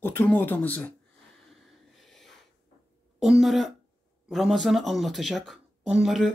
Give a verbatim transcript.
oturma odamızı. Onlara Ramazan'ı anlatacak, onları